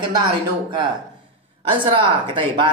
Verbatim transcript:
kena rindu ka ansara kita iban